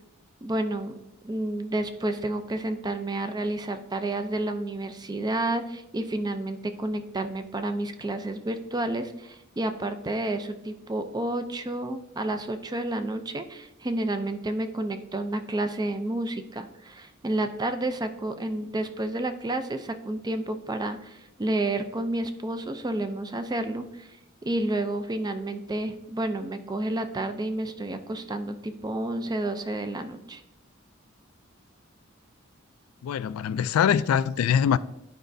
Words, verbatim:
Bueno, mm, después tengo que sentarme a realizar tareas de la universidad y finalmente conectarme para mis clases virtuales. Y aparte de eso, tipo ocho a las ocho de la noche, generalmente me conecto a una clase de música. En la tarde saco, en- después de la clase, saco un tiempo para leer con mi esposo, solemos hacerlo. Y luego finalmente, bueno, me coge la tarde y me estoy acostando tipo once doce de la noche. Bueno, para empezar, estás, tenés demasiado